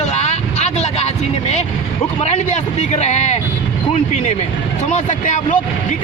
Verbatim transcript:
आग लगा है सीने में, हुक्मरान भी असदी कर रहे हैं खून पीने में। समझ सकते हैं आप लोग।